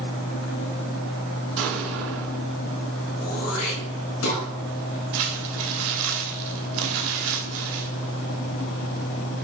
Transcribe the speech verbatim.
(no speech)